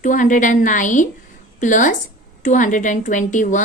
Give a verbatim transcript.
two hundred nine plus two hundred twenty-one